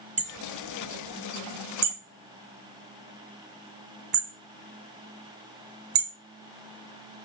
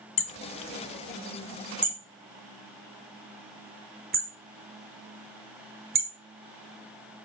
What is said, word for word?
(no speech)